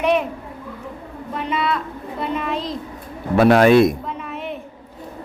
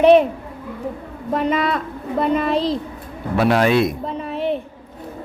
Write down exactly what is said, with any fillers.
बना बनाई बनाई बनाए